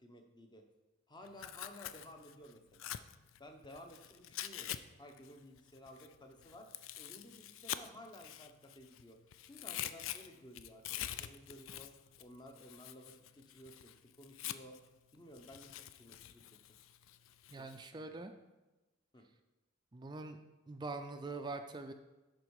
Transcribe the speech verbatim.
kıymetliydi. Hala hala devam ediyor mesela. Ben devam ettiğini düşünüyorum. Herkesin bilgisayarı alacak parası var. Elinde bilgisayarlar hala internet kafe izliyor. Çünkü arkadaşları görüyor, arkadaşları görüyor. Onlar onlarla vakit geçiriyor, sesli konuşuyor. Bilmiyorum, ben de çok kıymetli bir şey. Yani şöyle, Hı. bunun bağımlılığı var tabii.